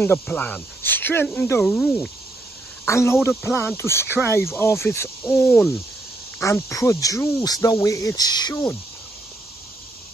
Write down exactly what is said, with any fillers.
the plant, strengthen the root, allow the plant to strive of its own and produce the way it should.